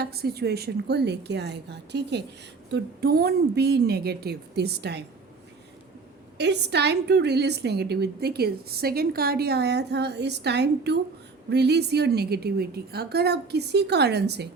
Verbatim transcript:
Situation को लेके आएगा, ठीक है। तो don't be negative this time, it's time to release negativity. देखिए सेकेंड कार्ड ये आया था, it's time to release your negativity. अगर आप किसी कारण से